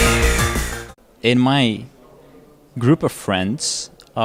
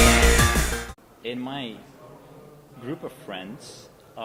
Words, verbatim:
In my group of friends,